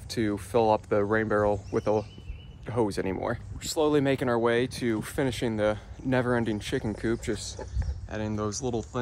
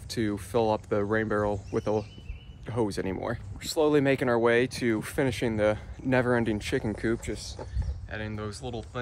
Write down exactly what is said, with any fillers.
to fill up the rain barrel with a hose anymore. We're slowly making our way to finishing the never-ending chicken coop, just adding those little things